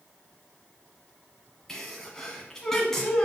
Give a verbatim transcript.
(no speech)